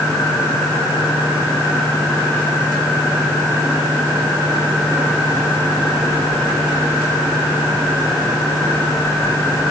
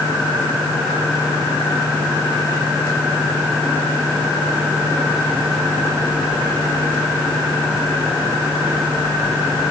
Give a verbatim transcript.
(no speech)